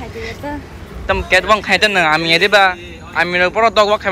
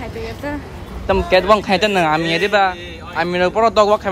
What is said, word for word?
Tam kayak bang kaitan dengan kami ada ba, kami lepas orang tahu